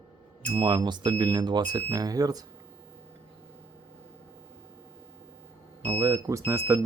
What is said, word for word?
Маємо стабільні двадцять мегагерц. Але якусь нестабільність